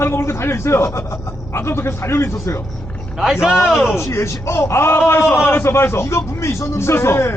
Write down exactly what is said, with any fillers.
거 모르게 달려 있어요. 아까부터 계속 달려 있었어요. 나이스! 역시 예시. 어! 아, 맞았어, 맞았어, 맞았어. 이건 분명히 있었는데. 있었어.